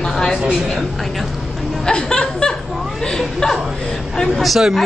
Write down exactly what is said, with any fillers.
My eyes weeping. I know. I know. I'm so